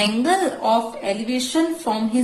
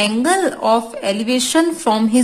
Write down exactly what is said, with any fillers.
angle of elevation from his